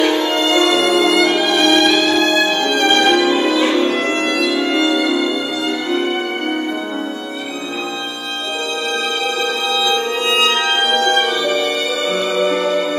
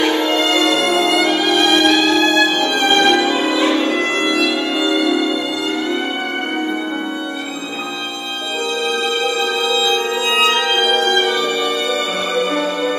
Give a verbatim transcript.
(no speech)